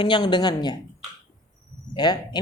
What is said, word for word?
kenyang dengannya. Ya,